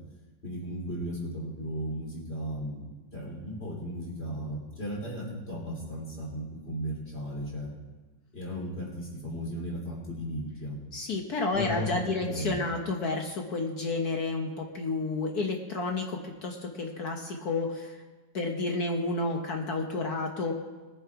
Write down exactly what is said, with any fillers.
Quindi comunque lui ascolta proprio musica, cioè un po' di musica, cioè in realtà era tutto abbastanza comunque commerciale, cioè erano comunque artisti famosi, non era tanto di nicchia. Sì, però era già Però eh, direzionato verso quel genere un po' più elettronico piuttosto che il classico, per dirne uno, cantautorato.